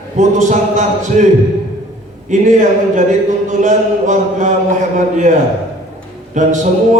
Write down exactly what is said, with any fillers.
putusan tarjih ini yang menjadi tuntunan warga Muhammadiyah dan semua